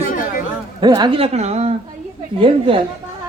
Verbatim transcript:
ಆಗಿಲ್ಲ ಕಣ ಏನಕ್ಕೆ